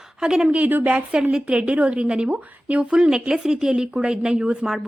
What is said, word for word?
ಹಾಗೆ ನಮಗೆ ಇದು ಬ್ಯಾಕ್ ಸೈಡಲ್ಲಿ ಥ್ರೆಡ್ ಇರೋದ್ರಿಂದ ನೀವು ನೀವು ಫುಲ್ ನೆಕ್ಲೆಸ್ ರೀತಿಯಲ್ಲಿ ಕೂಡ ಇದನ್ನ ಯೂಸ್ ಮಾಡ್ಬೋದು.